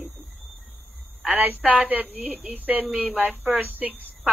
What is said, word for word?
And I started, he, he sent me my first six